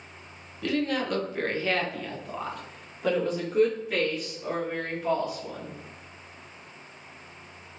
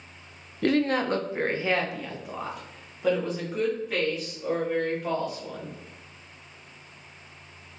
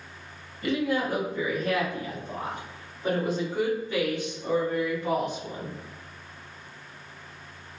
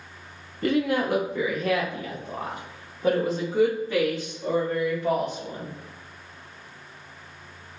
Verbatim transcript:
He did not look very happy, I thought, but it was a good face or a very false one.